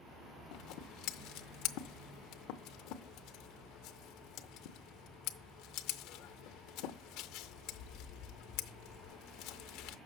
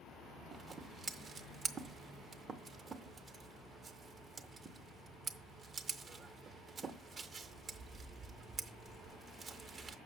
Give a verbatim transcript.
(no speech)